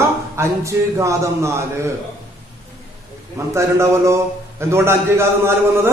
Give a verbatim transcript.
അഞ്ച് ഘാതം നാല് മനസ്സിലായിട്ടുണ്ടാവല്ലോ എന്തുകൊണ്ട് അഞ്ച് ഘാതം നാല് വന്നത്?